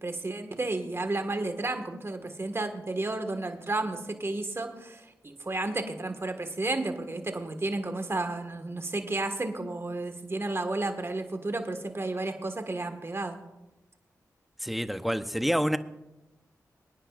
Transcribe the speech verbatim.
presidente y habla mal de Trump, como el presidente anterior, Donald Trump, no sé qué hizo, y fue antes que Trump fuera presidente, porque viste como que tienen como esa, no, no sé qué hacen, como si tienen la bola para ver el futuro, pero siempre hay varias cosas que le han pegado. Sí, tal cual. Sería una